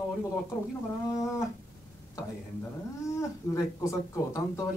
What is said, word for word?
悪いことばっかり起きるのかな。大変だな。売れっ子作家を担当に